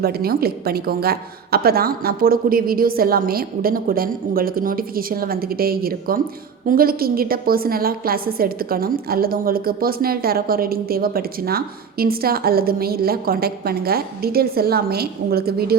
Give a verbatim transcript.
பட்டனையும் கிளிக் பண்ணிக்கோங்க. அப்போ தான் நான் போடக்கூடிய வீடியோஸ் எல்லாமே உடனுக்குடன் உங்களுக்கு நோட்டிஃபிகேஷனில் வந்துக்கிட்டே இருக்கும். உங்களுக்கு இங்கிட்ட பர்சனலாக கிளாஸஸ் எடுத்துக்கணும் அல்லது உங்களுக்கு பர்சனல் டாரோ ரீடிங் தேவைப்பட்டுச்சுன்னா இன்ஸ்டா அல்லது மெயிலில் காண்டாக்ட் பண்ணுங்கள். டீட்டெயில்ஸ் எல்லாமே உங்களுக்கு வீடியோ